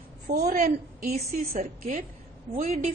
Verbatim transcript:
For an A C circuit, we define